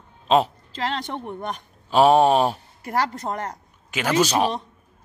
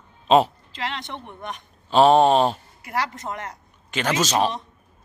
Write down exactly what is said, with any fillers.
哦，捐了小棍子。哦。给他不少嘞。给他不少。